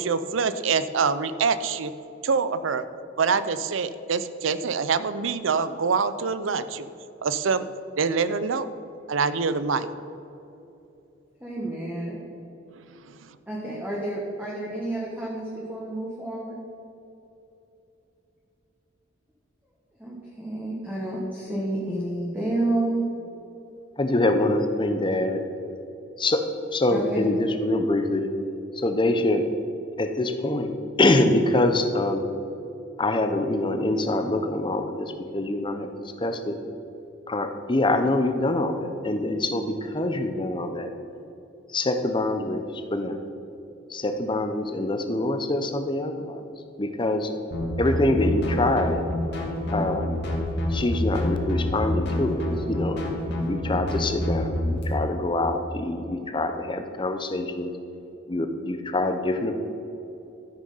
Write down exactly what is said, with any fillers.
your flesh as a reaction toward her. But I just said, just, just have a meeting or go out to a lunch or something, then let her know. And I yield the mic. Amen. Okay, are there, are there any other comments before we move forward? Okay, I don't see any bell. I do have one other thing to add. So, so okay. And just real briefly, so Daisha, at this point, because um, I have a, you know, an inside look on all of this because you and I have discussed it. Uh, yeah, I know you've done all that, and, and so because you've done all that, set the boundaries for them. Set the boundaries, unless the Lord says something otherwise. Because everything that you tried, um, she's not responding to it. You know, you tried to sit down, you tried to go out to eat, you tried to have the conversations, you you tried different